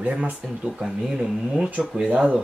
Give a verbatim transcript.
problemas en tu camino, mucho cuidado.